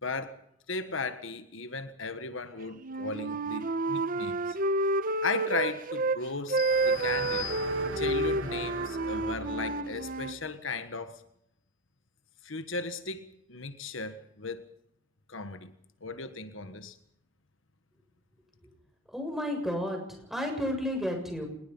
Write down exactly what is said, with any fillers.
birthday party, even everyone would calling the nicknames. I tried to browse the candle. Childhood names were like a special kind of futuristic mixture with comedy. What do you think on this? Oh my god, I totally get you.